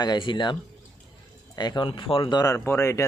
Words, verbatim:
লাগাইছিলাম, এখন ফল ধরার পরে এটা